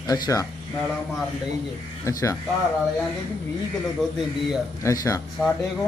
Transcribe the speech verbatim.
ਅੱਛਾ ਨਾਲਾ ਮਾਰਨ ਲਈ ਜੇ ਅੱਛਾ ਘਰ ਵਾਲੇ ਆਂਦੇ ਵੀ ਵੀਹ ਕਿਲੋ ਦੁੱਧ ਦਿੰਦੀ ਆ ਅੱਛਾ ਸਾਡੇ ਕੋਲ